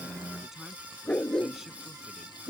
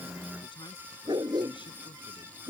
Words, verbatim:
Time for a ship fitted.